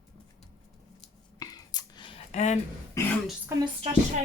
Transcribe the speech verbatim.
Um, I'm just going to stretch out